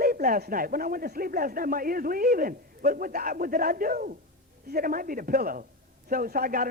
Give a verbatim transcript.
sleep last night. When I went to sleep last night, my ears were even. But what, the, what did I do? She said, it might be the pillow. So, so I got